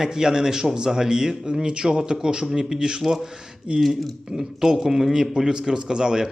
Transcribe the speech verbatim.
Я не знайшов взагалі нічого такого, щоб мені підійшло. І толком мені по-людськи розказали, як